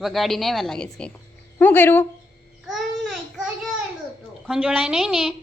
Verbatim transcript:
વગાડીને આવ્યા લાગે છે કંઈક. શું કર્યું? ખંજોળાય નહીં ને?